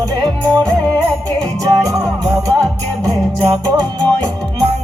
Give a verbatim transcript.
মরে মরে একেই যাই বাবাকে ভেজাবো মই।